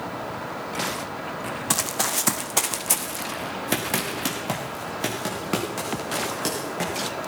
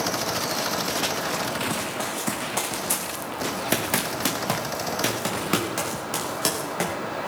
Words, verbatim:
(no speech)